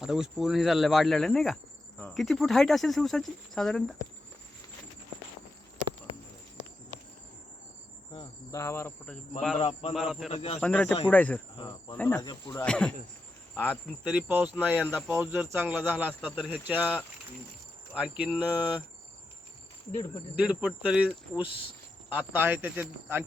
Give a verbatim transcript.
आता ऊस पूर्ण हे झालं वाढलेलं आहे नाही का? किती फूट हाईट असेल ऊसाची साधारणतः? दहा बारा फुटाची पंधराच्या पुढे आहे सर है ना? आत तरी पाऊस नाही यंदा. पाऊस जर चांगला झाला असता तर ह्याच्या आणखीन दीड फूट दीड फूट तरी ऊस आता आहे त्याच्या